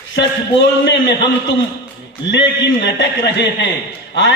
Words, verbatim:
सच बोलने में हम तुम लेकिन नटक रहे हैं।